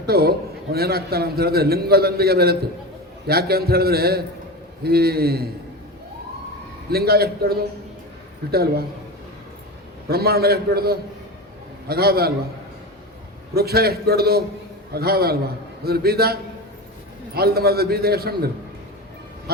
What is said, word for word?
ಏನಾಗ್ತಾನೆ ಅಂತ ಹೇಳಿದ್ರೆ ಲಿಂಗದೊಂದಿಗೆ ಬೆರೆತು. ಯಾಕೆ ಅಂತ ಹೇಳಿದ್ರೆ ಈ ಲಿಂಗ ಎಷ್ಟು ದೊಡ್ಡದು ಇಷ್ಟೇ ಅಲ್ವಾ, ಬ್ರಹ್ಮಾಂಡ ಎಷ್ಟು ದೊಡ್ಡದು ಅಗಾಧ ಅಲ್ವಾ, ವೃಕ್ಷ ಎಷ್ಟು ದೊಡ್ಡದು ಅಗಾಧ ಅಲ್ವಾ, ಅದ್ರ ಬೀಜ ಆಲದ ಮರದ ಬೀಜ ಎಷ್ಟು ಸಣ್ಣ